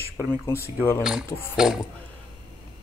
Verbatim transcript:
para mim conseguir o elemento fogo.